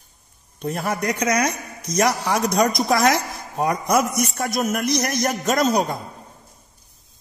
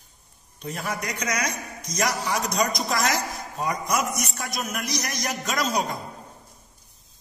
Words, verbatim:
तो यहां देख रहे हैं कि यह आग धर चुका है और अब इसका जो नली है यह गर्म होगा।